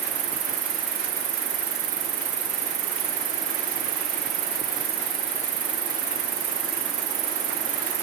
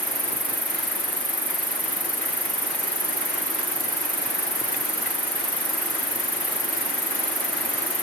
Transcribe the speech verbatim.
(no speech)